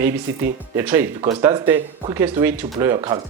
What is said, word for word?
babysitting the trades, because that's the quickest way to blow your account.